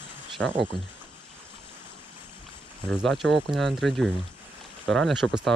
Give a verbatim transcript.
Ще окунь. Роздача окуня на три дюйма. Старання, якщо поставити